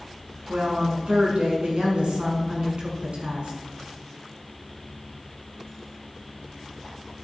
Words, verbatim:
Well, on the third day, the youngest son undertook the task.